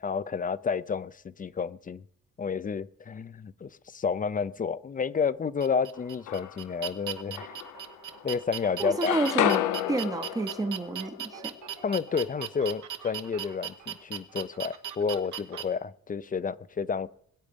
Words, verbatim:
然后可能要载重十几公斤，我也是手慢慢做，每一个步骤都要精益求精的，真的是那个三秒就要打。是不是有什么电脑可以先模拟一下？他们对他们是有用专业的软体去做出来，不过我是不会啊，就是学长学长